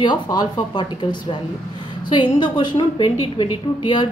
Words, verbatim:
of alpha particles value. So in the question twenty twenty-two T R B